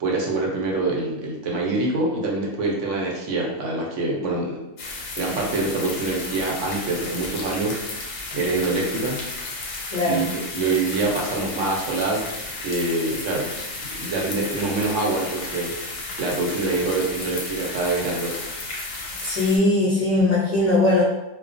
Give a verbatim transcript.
podría asegurar primero el, el tema hídrico y también después el tema de energía. Además que, bueno, gran parte de nuestra producción de energía antes de muchos años era hidroeléctrica. Claro. Y, y hoy en día pasamos más a solar, que claro, ya tenemos menos agua, entonces la producción de hidroeléctrica cada vez es grande. Sí, sí, me imagino, bueno.